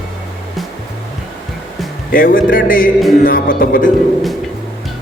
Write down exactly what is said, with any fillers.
എഴുപത്തിരണ്ട് നാൽപ്പത്തൊമ്പത്